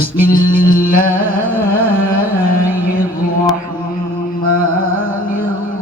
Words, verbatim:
بسم الله الرحمن